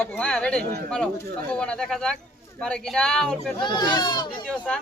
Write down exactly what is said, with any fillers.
হ্যাঁ রেডি মারো সম্ভাবনা দেখা যাক পারে কিনা অল্পের জন্য দ্বিতীয় স্থান